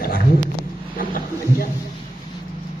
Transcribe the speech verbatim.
Sekarang mantap aja.